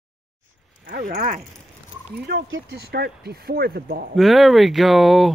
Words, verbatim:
All right. You don't get to start before the ball. There we go.